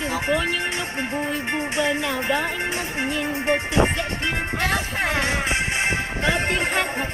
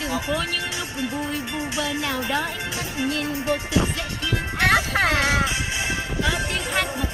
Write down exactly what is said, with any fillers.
Phố những lúc buồn vui vu vơ nào đó ánh mắt nhìn vô tình dễ thương.